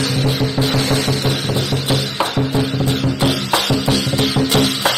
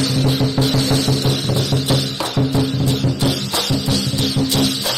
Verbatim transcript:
(no speech)